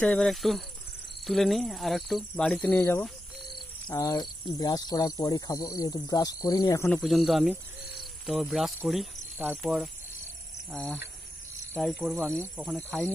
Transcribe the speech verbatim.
এটা এবার একটু তুলে নিই আর একটু বাড়িতে নিয়ে যাব আর ব্রাশ করার পরই খাবো, যেহেতু ব্রাশ করিনি এখনও পর্যন্ত আমি, তো ব্রাশ করি তারপর ট্রাই করবো আমি, কখনো খাইনি।